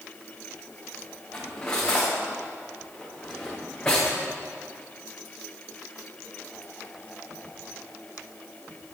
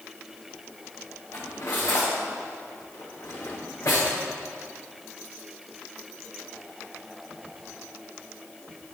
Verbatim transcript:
(no speech)